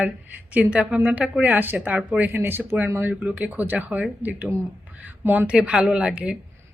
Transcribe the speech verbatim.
আর চিন্তা ভাবনাটা করে আসে, তারপর এখানে এসে পুরান মানুষগুলোকে খোঁজা হয় যে একটু মন থেকে ভালো লাগে।